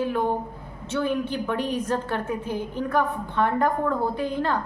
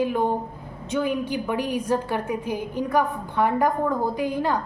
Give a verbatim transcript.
लोग जो इनकी बड़ी इज्जत करते थे, इनका भांडाफोड़ होते ही ना